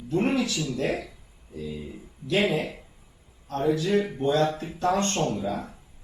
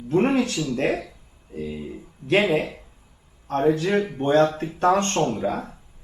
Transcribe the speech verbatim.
Bunun için de e, gene aracı boyattıktan sonra